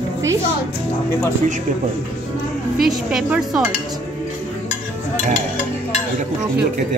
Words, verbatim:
Fish? Salt. Pepper, fish pepper. Fish pepper salt. হ্যাঁ, এটা খুব সুন্দর খেতে।